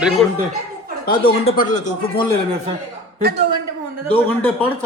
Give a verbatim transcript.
बिल्कुल दो घंटे पढ़ ले तू, फोन ले ले मेरे से, दो घंटे फोन दे, दो घंटे पढ़।